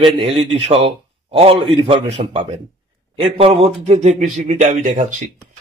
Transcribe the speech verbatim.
LED সহ all information পাবেন। এর পরবর্তীতে যে পিসিবিটা আমি দেখাচ্ছি